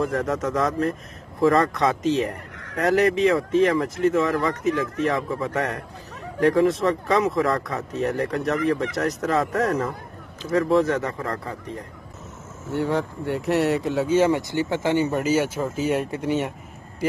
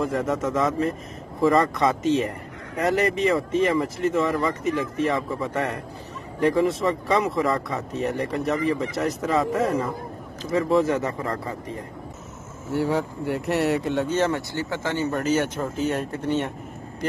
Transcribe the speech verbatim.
बहुत ज़्यादा तादाद में खुराक खाती है। पहले भी होती है, मछली तो हर वक्त ही लगती है आपको पता है, लेकिन उस वक्त कम खुराक खाती है। लेकिन जब ये बच्चा इस तरह आता है ना तो फिर बहुत ज़्यादा खुराक खाती है। ये बात देखें, एक लगी है मछली, पता नहीं बड़ी है छोटी है कितनी है।